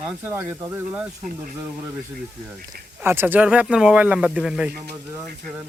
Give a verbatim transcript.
মাংসের আগে তবে এগুলো সৌন্দর্যের উপরে বেশি বিক্রি হয়। আচ্ছা জোর ভাই আপনার মোবাইল নাম্বার দিবেন ভাই। Number zero one seven